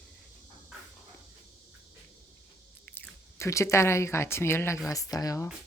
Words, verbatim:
둘째 딸아이가 아침에 연락이 왔어요.